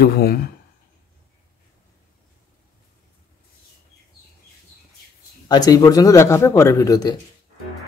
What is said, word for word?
বীরভূম, আচ্ছা এই পর্যন্ত দেখা হবে পরের ভিডিওতে।